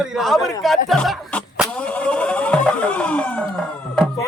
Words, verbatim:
அவர் கட்டல